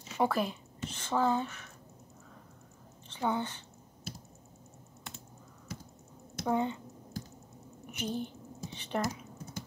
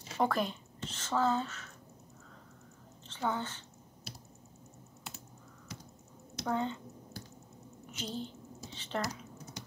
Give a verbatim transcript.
Okay, slash slash register.